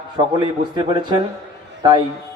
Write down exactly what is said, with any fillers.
সকলেই বুঝতে পেরেছেন। তাই